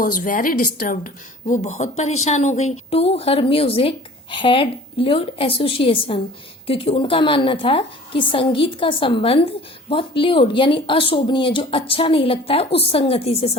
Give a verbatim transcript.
was very disturbed. वो बहुत परेशान हो गई. To her music had lewd association. क्योंकि उनका मानना था कि संगीत का संबंध बहुत ल्यूड यानी अशोभनीय, जो अच्छा नहीं लगता है, उस संगति से